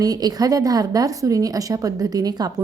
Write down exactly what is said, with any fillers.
एखाद्या धारदार सुरीने अशा पद्धतीने कापून